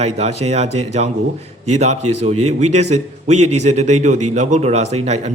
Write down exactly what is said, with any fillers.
၌သာရှင်းရခြင်းအကြောင်းကိုရေးသားဖြည့်ဆို၍ဝိတ္တဝိယတိစေတသိက်တို့သည်လောကုတ္တရာစိတ်၌